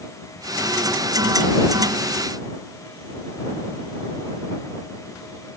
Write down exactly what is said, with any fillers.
(no speech)